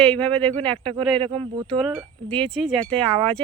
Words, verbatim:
এইভাবে দেখুন একটা করে এরকম বোতল দিয়েছি যাতে আওয়াজে